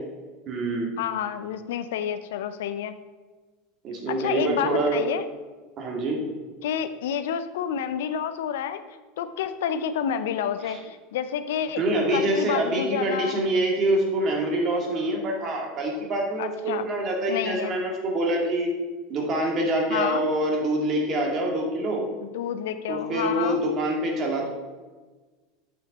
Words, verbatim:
हम्म। हाँ हाँ, रीजनिंग सही है, चलो सही है। इसमें अच्छा, सही है, एक बस बात थोड़ा। बताइए हाँ जी। कि ये जो इसको मेमोरी लॉस हो रहा है, तो किस तरीके का मेमोरी लॉस है? जैसे कि नहीं, अभी कल की जैसे बात अभी भूल की जाना। कंडीशन ये है कि उसको मेमोरी लॉस नहीं है, बट हाँ कल की बात में उसको अच्छा, इतना हो जाता है कि नहीं जैसे है। मैंने उसको बोला कि दुकान पे जाके आओ हाँ, और दूध लेके आ जाओ दो किलो। दूध लेके तो आओ, फिर हाँ वो हाँ। दुकान पे चला